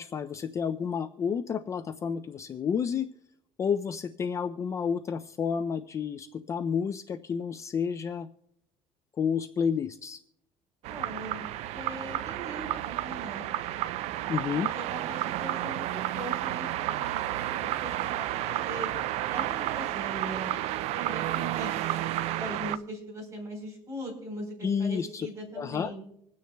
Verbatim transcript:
você tem alguma outra plataforma que você use? Ou você tem alguma outra forma de escutar música que não seja com os playlists? Uhum. Músicas que você mais escuta e músicas Isso. parecidas também. Aham.